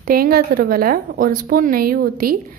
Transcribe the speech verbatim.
தேங்காய் துருவலை, ஒரு ஸ்பூன் நெய் ஊற்றி